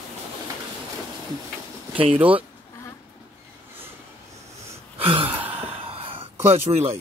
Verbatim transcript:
Can you do it? Uh-huh. Clutch relay.